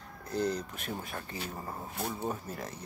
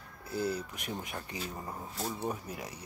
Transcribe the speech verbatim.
Eh, pusimos aquí unos bulbos, mira, y